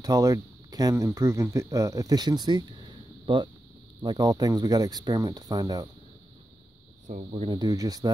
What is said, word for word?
taller can improve in, uh, efficiency, but like all things, we got to experiment to find out. So we're going to do just that.